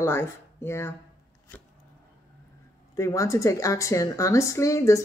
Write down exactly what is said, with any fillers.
life. Yeah. They want to take action. Honestly, this